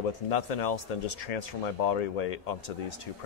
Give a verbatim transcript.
with nothing else than just transfer my body weight onto these two